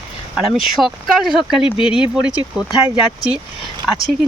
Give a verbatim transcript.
আর আমি সকাল সকালই বেরিয়ে পড়েছি। কোথায় যাচ্ছি আজকে